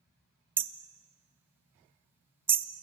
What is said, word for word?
(no speech)